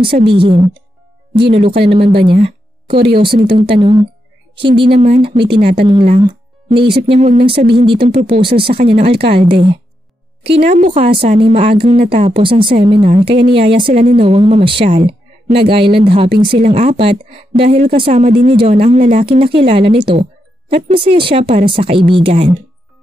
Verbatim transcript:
Sabihin, ginulo ka na naman ba niya? Kuryoso nitong tanong. Hindi naman, may tinatanong lang. Naisip niyang huwag nang sabihin ditong proposal sa kanya ng alkalde. Kinabukasan ay maagang natapos ang seminar kaya niyaya sila ni Noang mamasyal. Nag-island hopping silang apat dahil kasama din ni John ang lalaki na kilala nito at masaya siya para sa kaibigan.